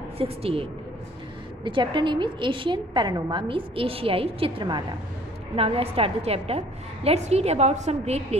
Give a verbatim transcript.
sixty-eight. The chapter name is Asian Panorama, means Asiai Chitramala. Now let's start the chapter. Let's read about some great places